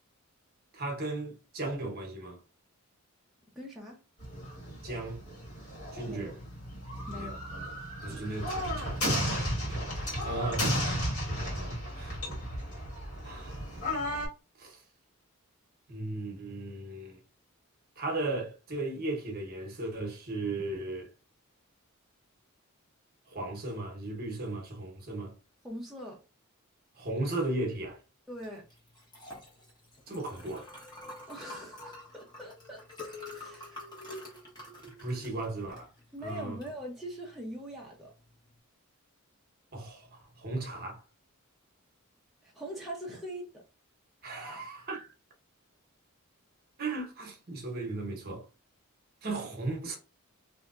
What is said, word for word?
它跟姜有关系吗？跟啥？姜，ginger，没有。不是那个。呃，嗯，它的这个液体的颜色是黄色吗？还是绿色吗？是红色吗？红色。红色的液体啊？对。这么恐怖啊？不是西瓜汁吧？没有、嗯、没有，其实很优雅的。哦，红茶。红茶是黑的。你说的有的没错，这红色